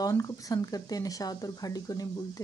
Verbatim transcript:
उनको पसंद करते हैं, निशात और खाड़ी को नहीं भूलते।